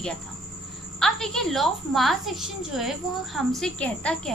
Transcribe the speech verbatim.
गया था। अब देखिए लॉ ऑफ मास एक्शन जो है वो हमसे कहता क्या